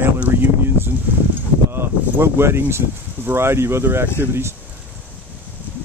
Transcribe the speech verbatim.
family reunions and uh, weddings and a variety of other activities.